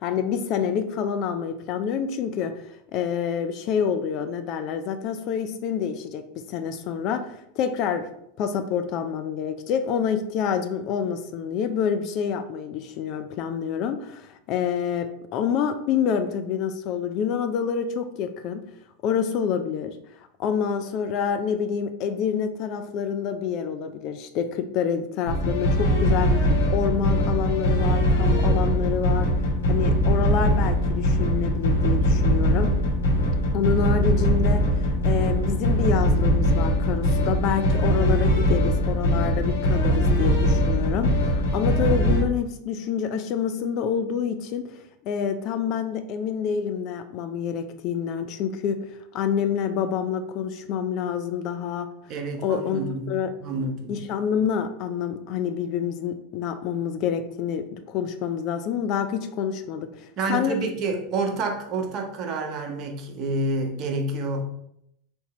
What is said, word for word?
Yani bir senelik falan almayı planlıyorum. Çünkü e, şey oluyor, ne derler, zaten soy ismim değişecek bir sene sonra. Tekrar pasaport almam gerekecek. Ona ihtiyacım olmasın diye böyle bir şey yapmayı düşünüyorum, planlıyorum. E, ama bilmiyorum tabii nasıl olur. Yunan adaları çok yakın. Orası olabilir. Ondan sonra ne bileyim Edirne taraflarında bir yer olabilir. İşte Kırklareli taraflarında çok güzel orman alanları var, kamp alanları var. Hani oralar belki düşünülebilir diye düşünüyorum. Onun haricinde e, bizim bir yazlığımız var Karasu'da. Belki oralara gideriz, oralarda bir kalırız diye düşünüyorum. Ama tabii bunların hepsi düşünce aşamasında olduğu için e, tam ben de emin değilim ne yapmam gerektiğinden. Çünkü annemle babamla konuşmam lazım daha. Evet, O, ondan anladım. sonra Anladım. nişanlımla anlam hani birbirimizin ne yapmamız gerektiğini konuşmamız lazım. Ama daha hiç konuşmadık. Yani Sen ne tabii ki ortak ortak karar vermek e, gerekiyor.